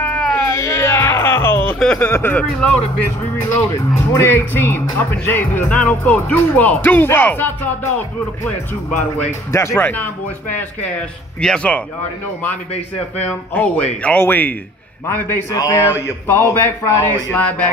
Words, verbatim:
Yo! We reloaded, bitch. We reloaded. twenty eighteen, up in Jaysville, nine oh four Duval. Duval. Shout out to our dog through the player too, by the way. That's right. Nine boys, fast cash. Yes, sir. You already know Miami Bass F M. Always. Always. Miami Bass F M. Fallback Friday, slide back.